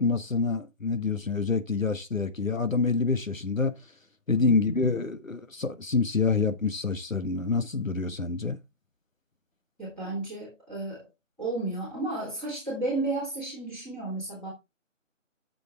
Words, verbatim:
artmasına ne diyorsun? Özellikle yaşlı erkeği. Ya adam elli beş yaşında dediğin gibi e, sa- simsiyah yapmış saçlarını. Nasıl duruyor sence? Ya bence e, olmuyor ama saçta bembeyazsa şimdi düşünüyorum mesela bak